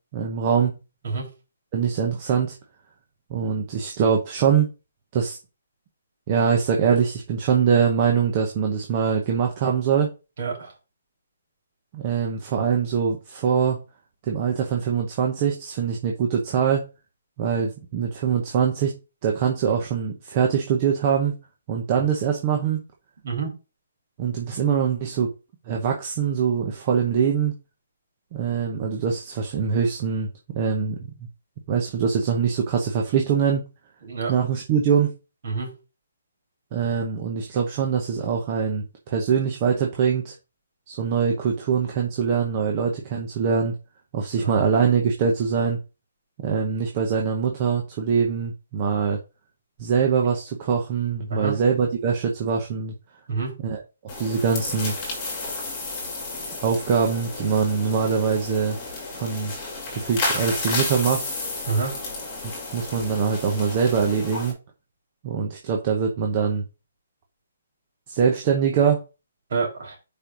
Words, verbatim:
im Raum. Mhm. Finde ich sehr interessant. Und ich glaube schon, dass, ja, ich sag ehrlich, ich bin schon der Meinung, dass man das mal gemacht haben soll. Ja. Ähm, vor allem so vor dem Alter von fünfundzwanzig, das finde ich eine gute Zahl, weil mit fünfundzwanzig, da kannst du auch schon fertig studiert haben und dann das erst machen. Mhm. Und du bist immer noch nicht so erwachsen, so voll im Leben. Ähm, also du hast jetzt wahrscheinlich im höchsten, ähm, weißt du, du hast jetzt noch nicht so krasse Verpflichtungen ja. nach dem Studium. Mhm. Ähm, und ich glaube schon, dass es auch einen persönlich weiterbringt, so neue Kulturen kennenzulernen, neue Leute kennenzulernen, auf sich mal alleine gestellt zu sein, ähm, nicht bei seiner Mutter zu leben, mal selber was zu kochen, Aha. mal selber die Wäsche zu waschen, mhm. äh, auf diese ganzen Aufgaben, die man normalerweise von gefühlt alles die Mutter macht, Aha. muss man dann halt auch mal selber erledigen. Und ich glaube, da wird man dann selbstständiger. Ja.